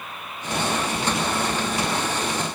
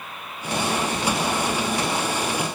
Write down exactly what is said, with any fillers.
(no speech)